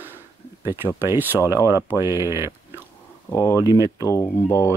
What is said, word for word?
peggio per il sole. Ora poi o gli metto un po'